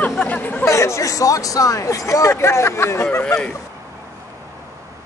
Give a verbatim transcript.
It's your sock sign. Let's go, Gavin. All right.